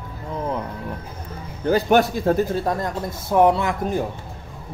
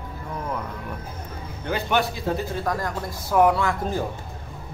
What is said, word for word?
Oh, alah. Ya wis bos, iki dadi ceritane aku ning sono ageng yo.